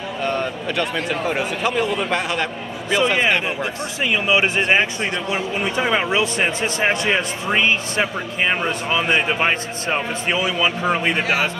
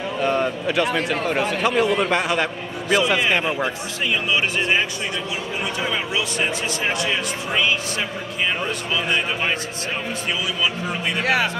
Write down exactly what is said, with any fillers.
uh, adjustments and photos. So tell me a little bit about how that RealSense so, yeah, camera works. The first thing you'll notice is actually that when, when we talk about RealSense, this actually has three separate cameras on the device itself. It's the only one currently that does.